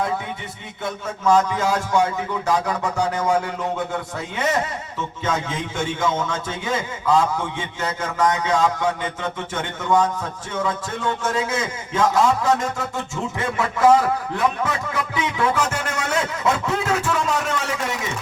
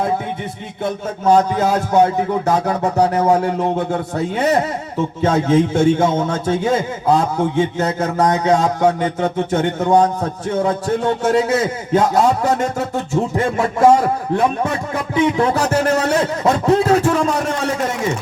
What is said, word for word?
Party जिसकी कल तक माती आज पार्टी को डाकण बताने वाले लोग अगर सही हैं तो क्या यही तरीका होना चाहिए? आपको ये तय करना है कि आपका नेतृत्व चरित्रवान सच्चे और अच्छे लोग करेंगे या आपका नेतृत्व झूठे मटकार लंपट कपटी धोखा देने वाले और पीठ में छुरा मारने वाले करेंगे।